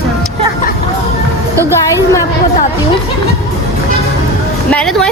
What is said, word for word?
तो गाइस मैं आपको बताती हूँ, मैंने तुम्हारी